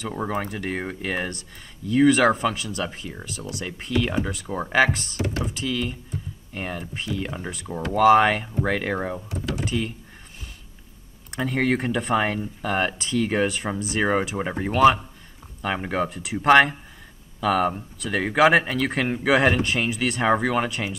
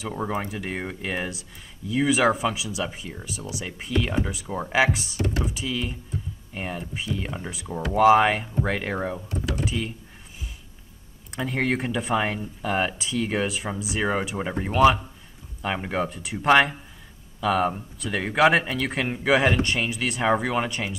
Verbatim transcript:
So what we're going to do is use our functions up here. So we'll say p underscore x of t and p underscore y, right arrow of t. And here you can define uh, t goes from zero to whatever you want. I'm going to go up to two pi. Um, so there you've got it, and you can go ahead and change these however you want to change